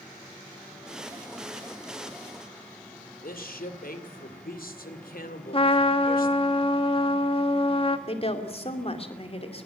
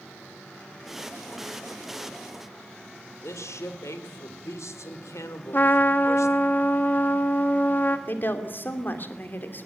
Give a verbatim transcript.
This ship ain't for beasts and cannibals. They dealt with so much in the hit experience.